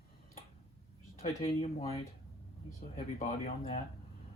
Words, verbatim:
There's a titanium white. There's a heavy body on that.